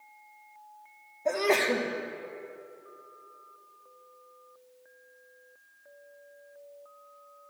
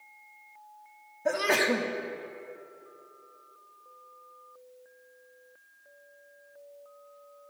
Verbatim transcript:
(no speech)